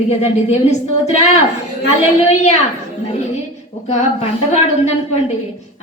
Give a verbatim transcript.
కదండి. దేవుని స్తోత్రం, హల్లెలూయా. మరి ఒక బండరాడు ఉందనుకోండి,